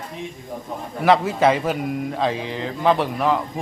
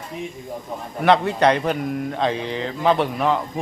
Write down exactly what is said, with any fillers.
นักวิจัยเพิ่นไอ้มาเบิ่งเนาะ